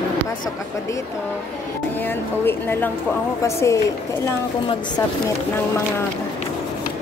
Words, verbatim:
Pasok ako dito. Ayan, uwi na lang po ako kasi kailangan ko mag-submit ng mga